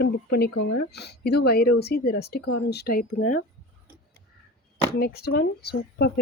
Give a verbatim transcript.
Book பண்ணிக்கோங்க. இதுவும் வைர ஊசி. இது rustic orange டைப்புங்க. Next one super